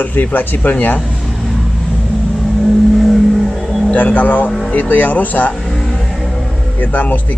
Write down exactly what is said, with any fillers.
Di fleksibelnya, dan kalau itu yang rusak kita mesti